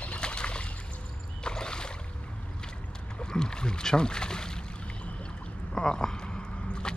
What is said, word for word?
Hmm, little chunk. Ah.